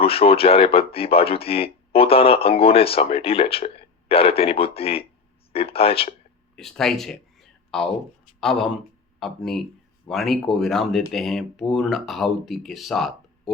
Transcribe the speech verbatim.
પુરુષો જ્યારે બધી બાજુથી પોતાના અંગોને સમેટી લે છે ત્યારે તેની बुद्धि स्थिर થાય છે स्थायी છે। आओ अब हम अपनी वाणी को विराम देते हैं पूर्ण आहुति के साथ।